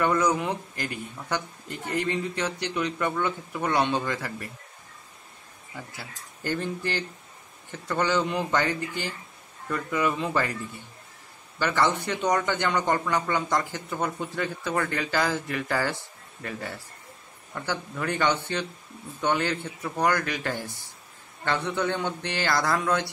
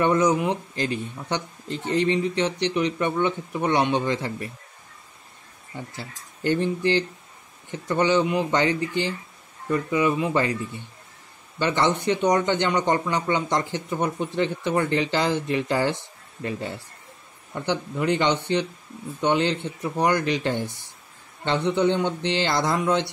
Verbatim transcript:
প্রবল অভিমুখ এডি, অর্থাৎ এই বিন্দুতে হচ্ছে তড়িৎ প্রবল ক্ষেত্রফল লম্বভাবে থাকবে। আচ্ছা, এই বিন্দুতে ক্ষেত্রফলের অভিমুখ বাইরের দিকে, তড়িৎ প্রবল অভিমুখ বাইরের দিকে। এবার গাউসীয় তলটা যে আমরা কল্পনা করলাম তার ক্ষেত্রফল, প্রতিটা ক্ষেত্রফল delta S delta S delta S, অর্থাৎ ধরি গাউসীয় তলের ক্ষেত্রফল ডেল্টা এস। গাউসীয় তলের মধ্যে আধান রয়েছে